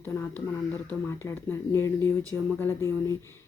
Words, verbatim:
నాతో మనందరితో మాట్లాడుతున్నాడు. నేడు నీవు జీవము గల దేవుని